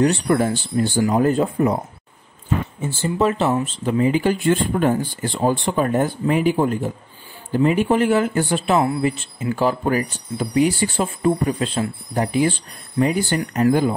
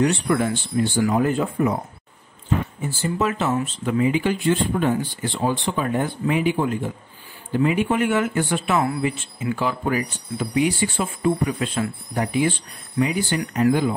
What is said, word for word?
Jurisprudence means the knowledge of law. In simple terms, the medical jurisprudence is also called as medico-legal. The medico-legal is a term which incorporates the basics of two professions, that is, medicine and the law.